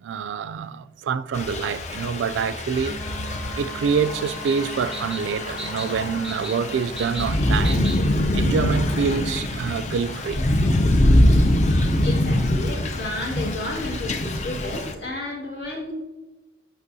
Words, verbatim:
uh, fun from the life, you know, but actually it creates a space for fun later, you know, when uh, work is done on time, enjoyment feels uh, guilt free. Exactly, planned enjoyment is distributed, and when